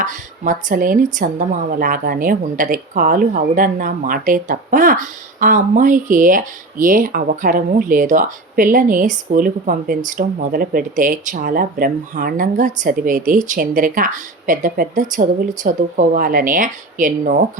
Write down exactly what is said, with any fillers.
మచ్చలేని చందమామలాగానే ఉంటుంది. కాలు హౌడన్న మాటే తప్ప ఆ అమ్మాయికి ఏ అవకాశము లేదో. పిల్లని స్కూలుకు పంపించడం మొదలు పెడితే చాలా బ్రహ్మాండంగా చదివేది చంద్రిక. పెద్ద పెద్ద చదువులు చదువుకోవాలనే ఎన్నో